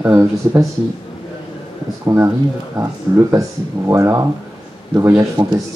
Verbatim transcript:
Euh, je ne sais pas si... Est-ce qu'on arrive à le passer? Voilà, le voyage fantastique.